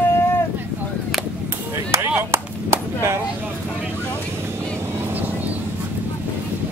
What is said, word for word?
Hey, there you go. Battle.